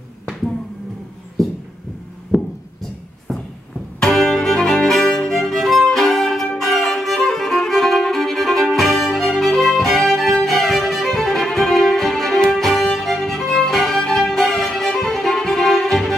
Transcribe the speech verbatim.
(no speech)